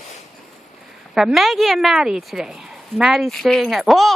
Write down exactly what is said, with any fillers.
Got Maggie and Maddie today. Maddie's staying at... Oh!